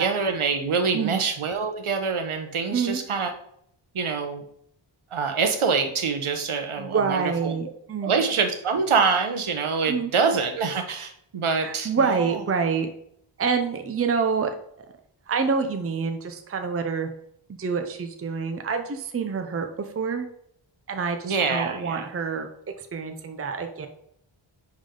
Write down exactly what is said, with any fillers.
together and they really Mhm. mesh well together, and then things Mhm. just kinda, you know, uh, escalate to just a a a wonderful Right. Mm. relationship. Sometimes, you know, it Mhm. doesn't, but Right, yeah. right. And, you know, I know what you mean, just kinda let her do what she's doing. I've just seen her hurt before, and I just don't Yeah, want yeah. her experiencing that again.